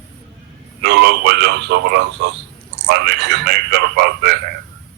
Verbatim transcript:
जो लोग भजन समरण माने के नहीं कर पाते हैं